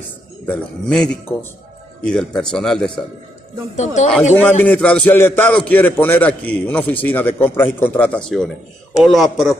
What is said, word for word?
de los médicos y del personal de salud. Doctor, algún administrador, si el Estado quiere poner aquí una oficina de compras y contrataciones, o la